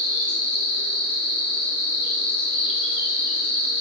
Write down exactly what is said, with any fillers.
(no speech)